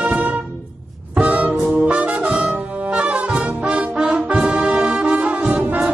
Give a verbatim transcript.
(no speech)